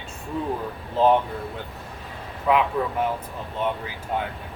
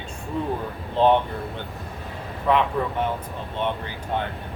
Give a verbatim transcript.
truer logger with proper amounts of loggering time and